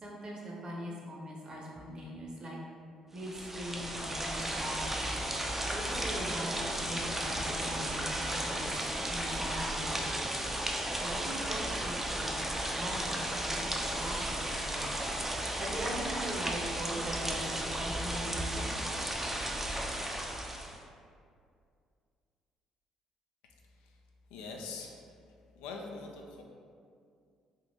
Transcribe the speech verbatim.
Sometimes the funniest moments are spontaneous, like mid scream or when it's really hard to make it out of the and somehow or even at the end of the night, all the best. Yes, one photo